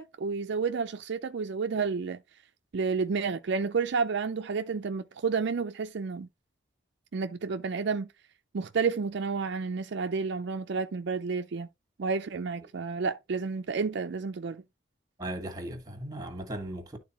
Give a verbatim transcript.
ويزودها لشخصيتك ويزودها ل... ل... لدماغك، لان كل شعب عنده حاجات انت لما بتاخدها منه بتحس انه انك بتبقى بني ادم مختلف ومتنوع عن الناس العاديه اللي عمرها ما طلعت من البلد اللي هي فيها، وهيفرق معاك. فلا، لازم انت انت لازم تجرب. ايوه دي حقيقة فعلا، انا عامة مقتنع